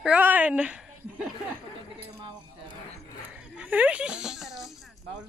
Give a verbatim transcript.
Run!